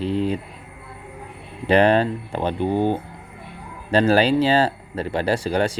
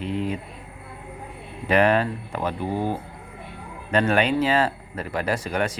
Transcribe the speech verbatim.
dan tawadu dan lainnya daripada segala sifat